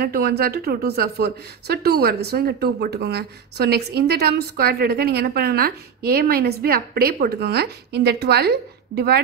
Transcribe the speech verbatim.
two ones are two, two twos are four. So two வருது. So இங்க two போட்டுக்கோங்க. So next இந்த term square எடுக்க நீங்க என்ன பண்ணுங்கன்னா a minus b அப்படியே போட்டுக்கோங்க. இந்த twelve divided